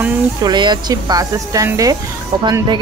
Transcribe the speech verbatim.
চলে যাচ্ছি বাস স্ট্যান্ডে। ওখান থেকে